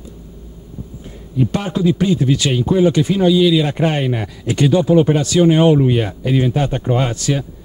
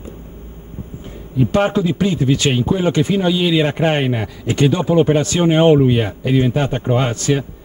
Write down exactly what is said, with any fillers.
Il parco di Plitvice, in quello che fino a ieri era Krajina e che dopo l'operazione Oluja è diventata Croazia,